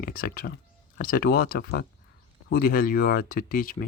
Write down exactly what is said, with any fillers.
et cetera. I said, what the fuck? Who the hell you are to teach me?